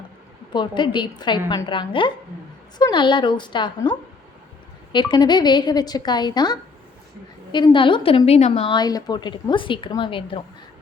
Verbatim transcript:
போட்டு deep fry பண்ணுறாங்க. So நல்லா ரோஸ்ட் ஆகணும். ஏற்கனவே வேக வச்ச காய் தான் இருந்தாலும் திரும்பி நம்ம ஆயிலில் போட்டு எடுக்கும்போது சீக்கிரமாக வெந்துடும்.